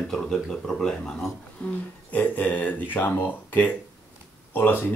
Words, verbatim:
Del problema, no? Mm. E, eh, diciamo che o la sinistra